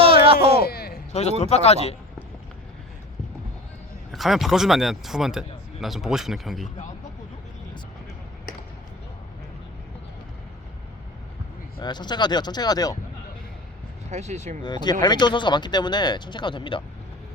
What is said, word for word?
야호. 저기서 돌파까지. 가면 바꿔주면 안 되나 후반 때? 나 좀 보고 싶은 경기. 네, 천천히 가도 돼요. 천천히 가도 돼요. 셋이 지금 네, 뒤에 발밑 좋은 선수가 많기 때문에 천천히 가도 됩니다.